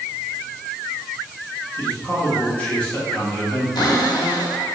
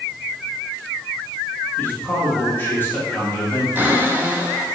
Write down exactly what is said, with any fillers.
It's probable she has stepped on the event.